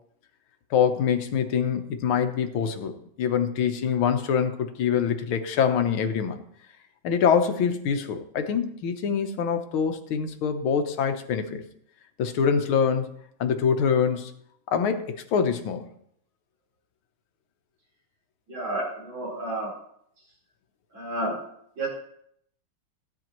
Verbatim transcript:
talk makes me think it might be possible. Even teaching one student could give a little extra money every month. And it also feels peaceful. I think teaching is one of those things where both sides benefit. The students learn and the tutor earns. I might explore this more. Yeah, you know, uh, uh, yeah,